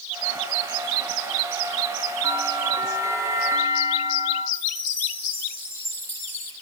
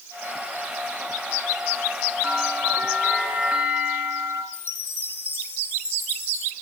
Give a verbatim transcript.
(no speech)